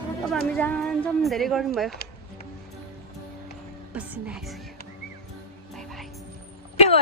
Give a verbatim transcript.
अब हामी जान्छौँ। धेरै गर्नु भयो, पसिना आइसक्यो।